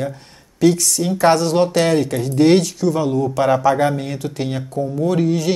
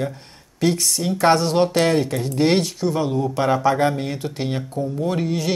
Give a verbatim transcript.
Pix em casas lotéricas, desde que o valor para pagamento tenha como origem